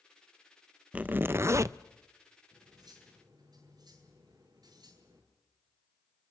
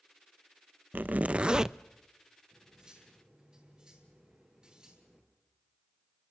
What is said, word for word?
(no speech)